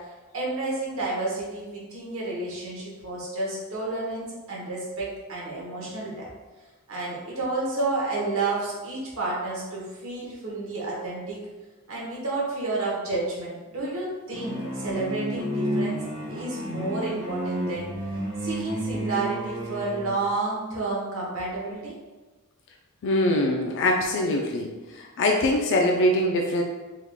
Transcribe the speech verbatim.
Embracing diversity within a relationship fosters tolerance and respect and emotional depth. And it also allows each partners to feel fully authentic and without fear of judgment. Do you think celebrating difference is more important than seeking similarity for long-term compatibility? Hmm, absolutely. I think celebrating different